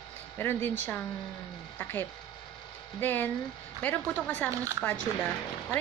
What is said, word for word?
Meron din siyang takip. Then, meron po itong kasamang spatula. Para